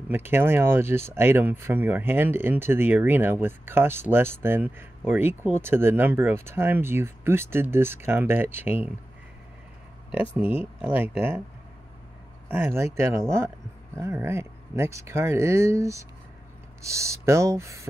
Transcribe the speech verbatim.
Mechalologist item from your hand into the arena with cost less than or equal to the number of times you've boosted this combat chain. That's neat. I like that. I like that a lot. Alright. Next card is Spell